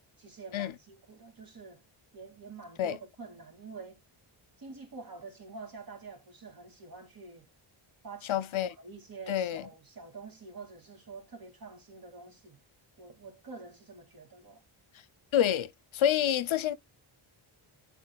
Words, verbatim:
其实也蛮辛苦的，嗯、就是也也蛮多的困难，因为经济不好的情况下，大家也不是很喜欢去花钱买一些小小东西，或者是说特别创新的东西。我我个人是这么觉得咯。对，所以这些